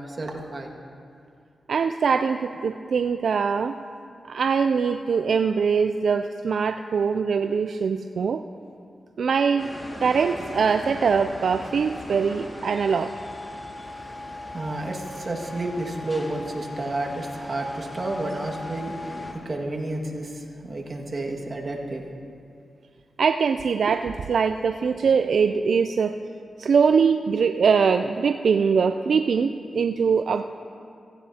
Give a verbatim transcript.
certify. I'm starting to th- think uh, I need to embrace the smart home revolutions more. My current uh, setup uh, feels very analog. Uh, it's a sleepy slow once you start. It's hard to stop, and honestly, the convenience is, we can say, is addictive. I can see that it's like the future it is uh, slowly gri- uh, gripping, uh, creeping into our